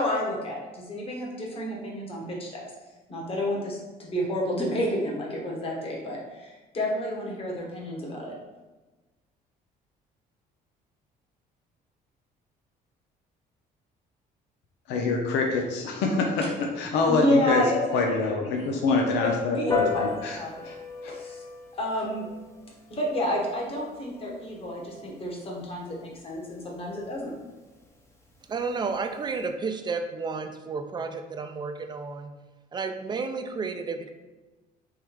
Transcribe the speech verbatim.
I look at it. Does anybody have differing opinions on pitch decks? Not that I want this to be a horrible debate again like it was that day, but definitely want to hear their opinions about it. I hear crickets. I'll let yeah, you guys fight it out. I just wanted to ask that question. Um, but yeah, I, I don't think they're evil. I just think there's sometimes it makes sense and sometimes it doesn't. I don't know. I created a pitch deck once for a project that I'm working on, and I mainly created it